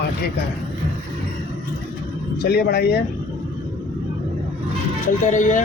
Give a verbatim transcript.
आगे का है। चलिए बढ़ाइए, चलते रहिए।